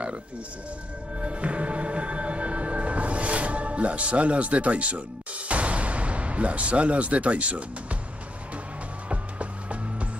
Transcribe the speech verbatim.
Las alas de Tyson. Las alas de Tyson.